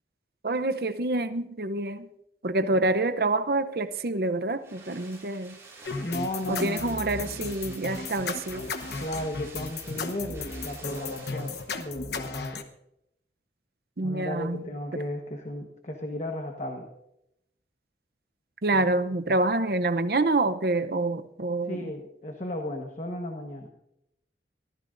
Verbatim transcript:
Oye, qué bien, qué bien. Porque tu horario de trabajo es flexible, ¿verdad? Te permite, No, o no, tienes un no. horario así ya establecido. Claro, yo tengo que seguir la programación del trabajo. Un horario Ya, que tengo pero- que, que, se- que seguir a rajatabla. claro, ¿trabajas en la mañana o que, o, o Sí, eso es lo bueno, solo en la mañana.